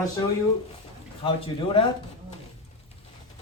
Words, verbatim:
I'll show you how to do that.